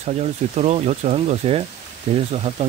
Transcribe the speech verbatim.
찾아올 수 있도록 요청한 것에 대해서 합당